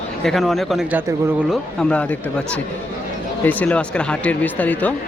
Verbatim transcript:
এখানে অনেক অনেক জাতের গরুগুলো আমরা দেখতে পাচ্ছি। এই ছিল আজকের হাটের বিস্তারিত।